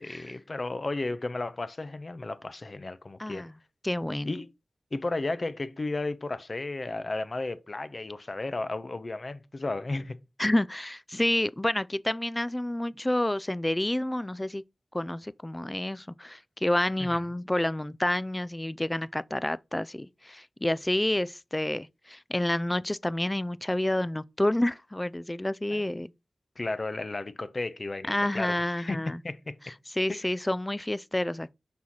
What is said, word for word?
Sí, pero oye, que me la pasé genial, me la pasé genial como quiera. Ah, qué bueno. Y, y por allá, ¿qué, qué actividad hay por hacer? A- Además de playa y gozadera, ob- obviamente, tú sabes. Sí, bueno, aquí también hacen mucho senderismo, no sé si conoce como de eso, que van y Ujú. van por las montañas y llegan a cataratas y, y así, este, en las noches también hay mucha vida nocturna, por decirlo así. Ah, eh. claro, la, la discoteca y vainita, claro que Ajá, sí. ajá. Sí, sí, son muy fiesteros